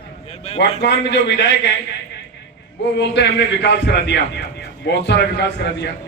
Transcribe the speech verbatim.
वर्तमान में जो विधायक हैं वो बोलते हैं हमने विकास करा दिया, बहुत सारा विकास करा दिया।